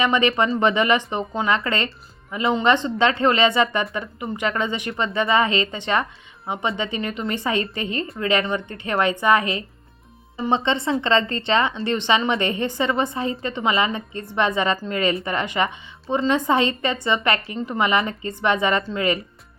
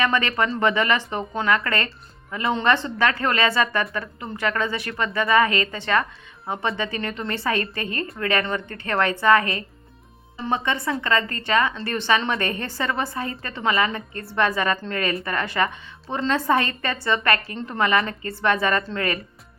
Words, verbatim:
यामध्ये पण बदल असतो. कोणाकडे लवंगासुद्धा ठेवल्या जातात, तर तुमच्याकडे जशी पद्धत आहे तशा पद्धतीने तुम्ही साहित्यही विड्यांवरती ठेवायचं आहे. मकर संक्रांतीच्या दिवसांमध्ये हे सर्व साहित्य तुम्हाला नक्कीच बाजारात मिळेल. तर अशा पूर्ण साहित्याचं पॅकिंग तुम्हाला नक्कीच बाजारात मिळेल.